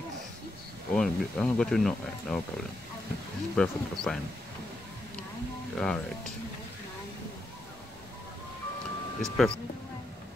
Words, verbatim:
Oh, I haven't got to know. No problem. It's perfectly fine. All right. It's perfect.